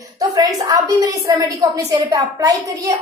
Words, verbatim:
तो फ्रेंड्स, आप भी मेरी इस रेमेडी को अपने चेहरे पे अप्लाई करिए